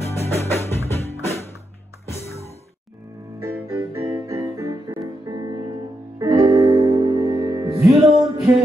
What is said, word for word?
You don't care.